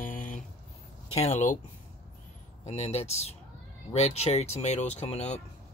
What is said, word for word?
and cantaloupe, and then that's red cherry tomatoes coming up.